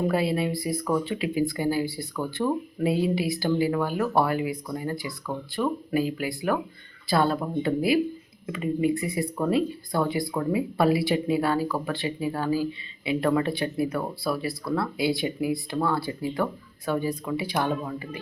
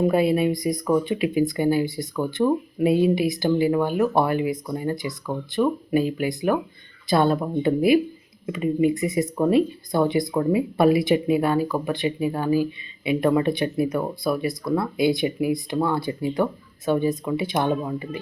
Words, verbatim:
అయినా యూస్ చేసుకోవచ్చు, టిఫిన్స్కైనా యూస్ చేసుకోవచ్చు. నెయ్యి అంటే ఇష్టం లేని వాళ్ళు ఆయిల్ వేసుకొని అయినా చేసుకోవచ్చు. నెయ్యి ప్లేస్లో చాలా బాగుంటుంది. ఇప్పుడు మిక్సీ చేసుకొని సర్వ్ చేసుకోవడమే. పల్లీ చట్నీ కానీ, కొబ్బరి చట్నీ కానీ, టొమాటో చట్నీతో సర్వ్ చేసుకున్న, ఏ చట్నీ ఇష్టమో ఆ చట్నీతో సర్వ్ చేసుకుంటే చాలా బాగుంటుంది.